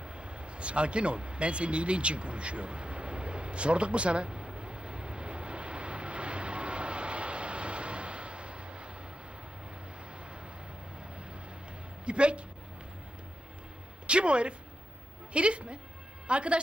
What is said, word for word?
Sakin ol. Ben senin iyiliğin için konuşuyorum. Sorduk mu sana? İpek? Kim o herif? Herif mi? Arkadaş